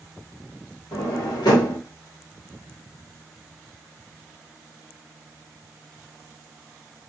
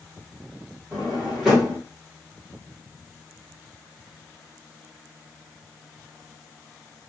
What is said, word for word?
(no speech)